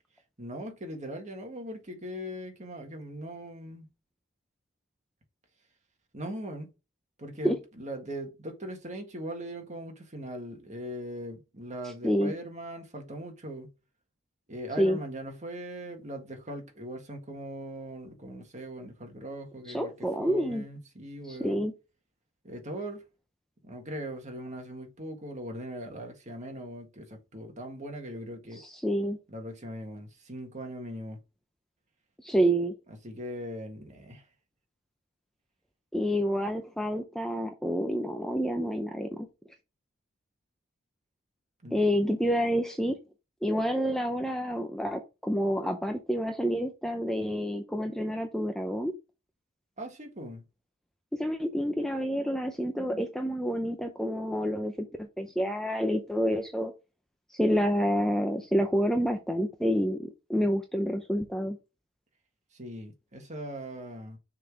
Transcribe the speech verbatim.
No, es que literal ya no, porque qué, qué más, que no. No, bueno, porque la de Doctor Strange igual le dieron como mucho final. Eh, la de Sí, Spider-Man falta mucho. Eh, Iron sí. Man ya no fue. Las de Hulk igual son como, como no sé, bueno, Hulk rojo, que Son igual que fome. fome. Sí, weón. Sí. Eh, Thor, no creo, salió una hace muy poco. Los Guardianes de la Galaxia menos, weón, que esa estuvo tan buena que yo creo que Sí. la próxima viene con cinco años mínimo. Sí. Así que, nee. Igual falta. Uy, no, ya no hay nadie más. Eh, ¿qué te iba a decir? Igual ahora, ah, como aparte va a salir esta de cómo entrenar a tu dragón. Ah, sí, pues. Esa me tiene que ir a verla, siento, está muy bonita como los efectos especiales y todo eso. Se la, se la jugaron bastante y me gustó el resultado. Sí, esa.